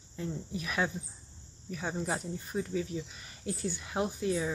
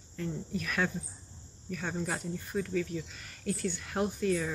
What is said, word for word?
and you haven't you haven't got any food with you. It is healthier